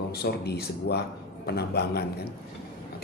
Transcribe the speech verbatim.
longsor di sebuah penambangan kan.